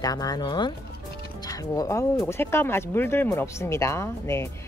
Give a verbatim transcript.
만 원. 자, 요거, 아우, 요거 색감 아직 물들물 없습니다. 네.